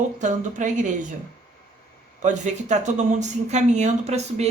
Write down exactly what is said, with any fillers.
voltando para a igreja. Pode ver que está todo mundo se encaminhando para subir